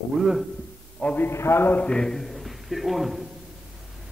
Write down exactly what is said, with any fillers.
og vi kalder dette det onde.